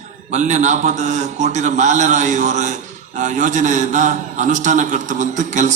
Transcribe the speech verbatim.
ಮೊನ್ನೆ ನಾಲ್ಪತ್ತು ಕೋಟಿರ ಮೇಲೆ ಈ ಒಂದು ಯೋಜನೆಯನ್ನ ಅನುಷ್ಠಾನ ಕಟ್ತು ಬಂತು ಕೆಲಸ